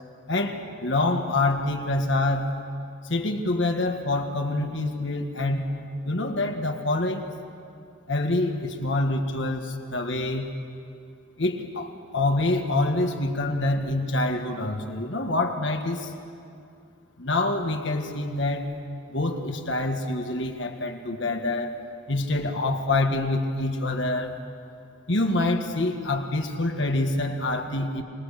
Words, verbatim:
and long Aarti Prasad, sitting together for communities meal, and you know that the following every small rituals, the way it obey always become done in childhood also. You know what night is now we can see that both styles usually happen together instead of fighting with each other. You might see a peaceful tradition aarti